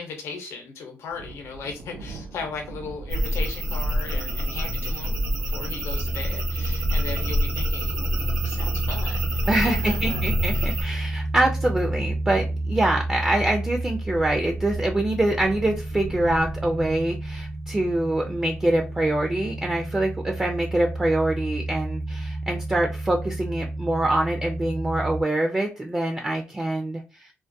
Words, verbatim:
invitation to a party, you know, like have like a little invitation card and, and hand it to him before he goes to bed, and then he'll be thinking, "Ooh, sounds fun." Absolutely. But yeah, I, I do think you're right. It does, we need to, I need to figure out a way to make it a priority. And I feel like if I make it a priority and and start focusing it more on it and being more aware of it, then I can